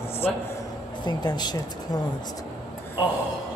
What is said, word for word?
What? I think that shit's closed. Oh.